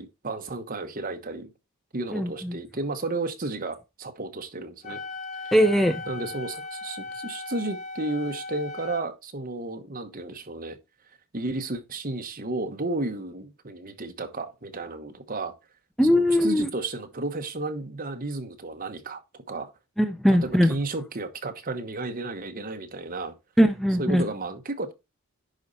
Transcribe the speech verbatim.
一般参会を開いたりっていうようなことをしていて、まあ、それを執事がサポートしてるんですね。ええ、なので、そのさ執事っていう視点から、その、なんて言うんでしょうね、イギリス紳士をどういうふうに見ていたかみたいなのとか、うその執ーん、事としてのプロフェッショナリズムとは何かとか、うん、う例えん、ばうん、金食器はピカピカに磨いてなきゃいけないみたいな、うん、うん、そういうことが、うん。まあ、結構